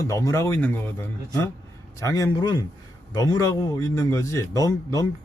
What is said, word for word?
넘으라고 있는 거거든. 어? 장애물은 넘으라고 있는 거지 넘, 넘